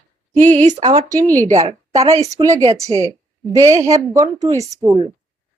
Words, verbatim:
He is our team leader. তারা স্কুলে গেছে। They have gone to school.